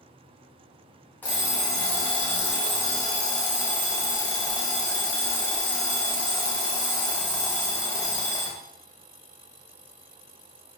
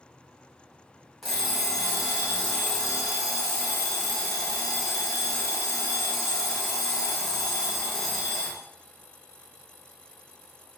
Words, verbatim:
(no speech)